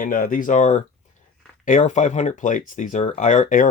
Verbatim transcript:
And uh, these are A R five hundred plates. These are A R